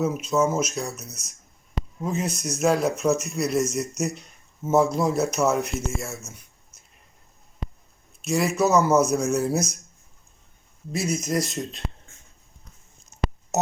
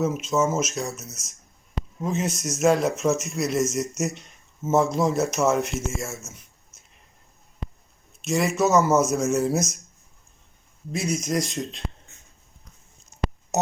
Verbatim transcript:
Mutfağıma hoş geldiniz. Bugün sizlerle pratik ve lezzetli magnolia tarifiyle geldim. Gerekli olan malzemelerimiz bir litre süt,